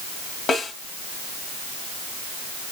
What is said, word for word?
(no speech)